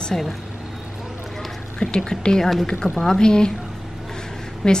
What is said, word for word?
खट्टे खट्टे आलू के कबाब हैं। वैसे